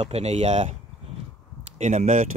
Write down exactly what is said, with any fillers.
up in a uh, in a myrtle